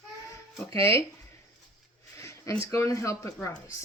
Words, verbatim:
Okay? And it's going to help it rise.